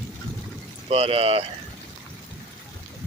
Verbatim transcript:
But uh,